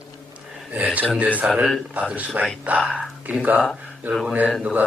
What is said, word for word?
전대사를 받을 수가 있다. 그러니까 여러분의 누가